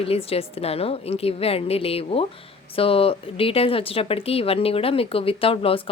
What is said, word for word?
Release చేస్తున్నాను. ఇంక ఇవే అండి లేవు. సో డీటెయిల్స్ వచ్చేటప్పటికి ఇవన్నీ కూడా మీకు వితౌట్ బ్లౌజ్